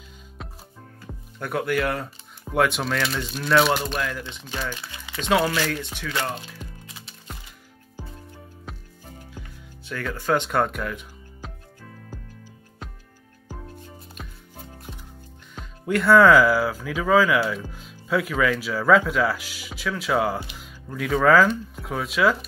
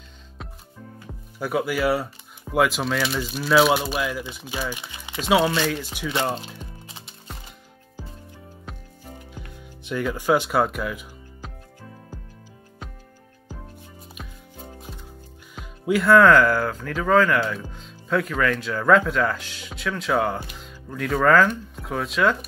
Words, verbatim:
I got the uh, lights on me, and there's no other way that this can go. If it's not on me, it's too dark. So you get the first card code. We have Nidorino, Pokeranger, Rapidash, Chimchar, Nidoran, Clorcha,